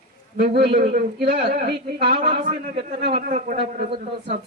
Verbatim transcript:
నువ్వులు ఇలా నీకు కావాల్సిన విత్తనం అంతా కూడా ప్రభుత్వం